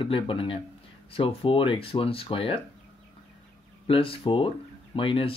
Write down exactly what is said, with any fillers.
multiply பண்ணுங்க. So four x one square plus four minus